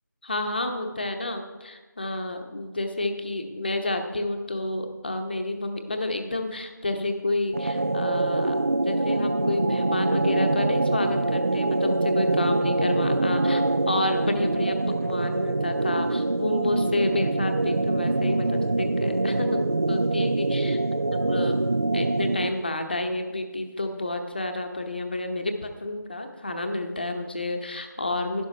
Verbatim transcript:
हाँ, हाँ, होता है ना। अ, जैसे कि मैं जाती हूँ तो अ, मेरी मम्मी मतलब एकदम जैसे कोई अ, जैसे हम कोई मेहमान वगैरह का नहीं स्वागत करते, मतलब उनसे कोई काम नहीं करवाना, और बढ़िया बढ़िया पकवान मिलता था। वो मुझसे मेरे साथ भी एकदम वैसे ही, मतलब जैसे क- सोचती है कि मतलब इतने टाइम बाद आई है बेटी, तो बहुत सारा बढ़िया बढ़िया मेरे पसंद का खाना मिलता है मुझे। और